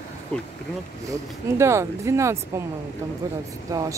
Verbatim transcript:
Сколько? тринадцать градусов? Да, двенадцать, по-моему, там градусов. Да.